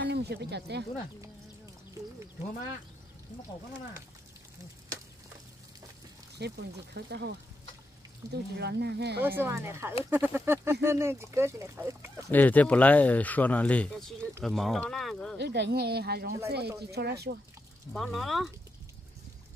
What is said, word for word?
Ini mesti pecat ya. Itu dah. Cuma mak, cuma kau kan mak. Saya pun jika tahu. Itu jalan nah. Kau suami nak tahu. Nih jika sih nak tahu. Eh, dia boleh suara ni. Mau. Eh, dah ni hari orang saya jika lah suara. Bang nala.